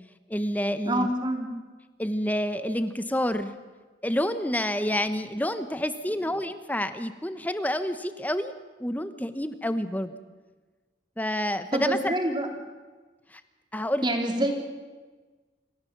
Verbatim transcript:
ال ال آه فعلًا. ال الانكسار، لون يعني لون تحسّيه إن هو ينفع يكون حلو أوي وشيك أوي، ولون كئيب أوي برضه. ف طب فده مثلًا إزاي بقى؟ هاقول لِك. يعني إزاي؟